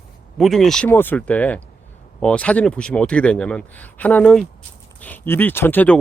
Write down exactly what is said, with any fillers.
모종이 심었을 때 어, 사진을 보시면 어떻게 되냐면, 하나는 잎이 전체적으로